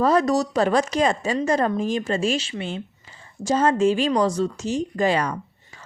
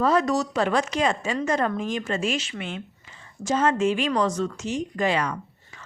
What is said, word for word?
वह दूत पर्वत के अत्यंत रमणीय प्रदेश में जहाँ देवी मौजूद थी गया